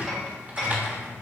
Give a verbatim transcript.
(no speech)